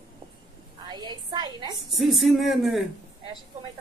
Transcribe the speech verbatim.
Aí é isso aí, né? Sim, sim, né, né? É, a gente comenta